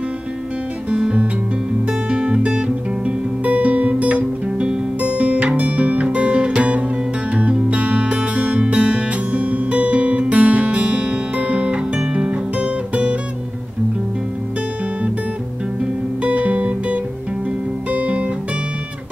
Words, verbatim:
(no speech)